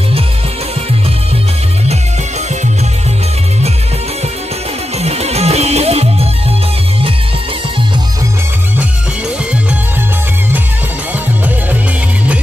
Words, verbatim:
(no speech)